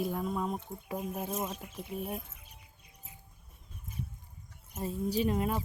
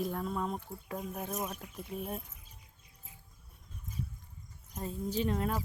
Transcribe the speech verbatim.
இல்லைன்னு மாமா கூப்பிட்டு வந்தார் ஓட்டத்துக்குள்ள அது இன்ஜின் வேணால்